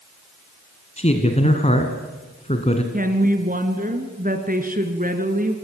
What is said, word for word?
She had given her heart for good. Can we wonder that they should readily